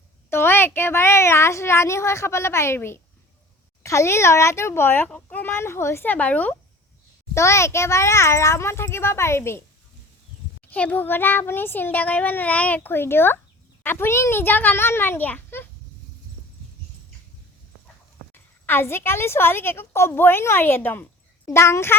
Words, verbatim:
তই একেবাৰে ৰাজ ৰাণী হৈ খাবলৈ পাৰিবি। খালি ল'ৰাটোৰ বয়স অকণমান হৈছে বাৰু। তই একেবাৰে আৰামত থাকিব পাৰিবি। সেইবোৰ কথা আপুনি চিন্তা কৰিব নালাগে খুৰীদেউ। আপুনি নিজৰ কামত মন দিয়া। আজিকালি ছোৱালীক একো ক'বই নোৱাৰি একদম। ডাং খাই